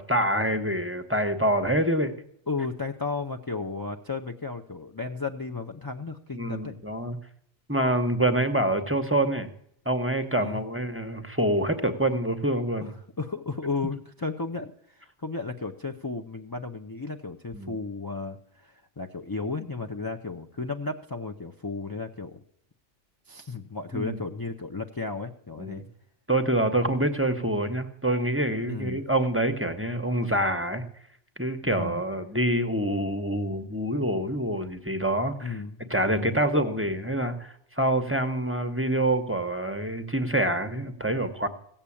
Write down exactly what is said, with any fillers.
Tại để tay to thế chứ lị. Ừ, tay to mà kiểu ờ, chơi mấy kèo kiểu đen dân đi mà vẫn thắng được, Ừ, kinh tấn đấy. đó. Mà vừa nãy bảo là Châu Sơn này, ông ấy cầm Ừ. ông ấy phủ hết cả quân đối phương luôn. Ừ, ừ, ừ, chơi công nhận, công nhận là kiểu chơi phù, mình ban đầu mình nghĩ là kiểu chơi Ừ. phù ờ, là kiểu yếu ấy, nhưng mà thực ra kiểu cứ nấp nấp xong rồi kiểu phù thế là kiểu mọi Ừ. thứ là kiểu như kiểu lật kèo ấy, kiểu Ừ. như thế. Tôi từ đó tôi không biết chơi phù ấy nhá, tôi nghĩ là cái, cái Ừ. ông đấy kiểu như ông già ấy, cứ kiểu Ừ. đi ù ù ù ù ù gì gì đó, Ừ. chả được cái Ừ. tác dụng gì. Thế là sau xem uh, video của chim sẻ ấy, thấy bảo khoa